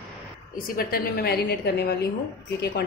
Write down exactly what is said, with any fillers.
इसी बर्तन में मैं मैरिनेट करने वाली हूँ क्योंकि